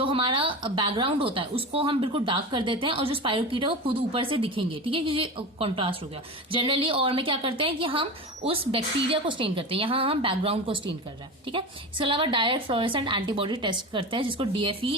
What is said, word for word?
जो हमारा बैकग्राउंड होता है उसको हम बिल्कुल डार्क कर देते हैं और जो स्पाइरोकीट है वो खुद ऊपर से दिखेंगे, ठीक है, क्योंकि कॉन्ट्रास्ट हो गया जनरली। और में क्या करते हैं कि हम उस बैक्टीरिया को स्टेन करते हैं, यहाँ हम बैकग्राउंड को स्टेन कर रहे हैं, ठीक है। इसके अलावा डायरेक्ट फ्लोरेसेंट एंटीबॉडी टेस्ट करते हैं जिसको डी एफ ई